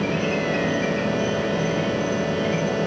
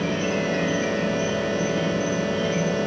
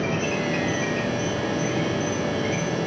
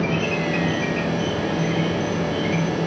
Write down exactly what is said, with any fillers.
(no speech)